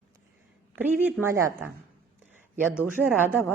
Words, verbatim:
Привіт, малята! Я дуже рада вас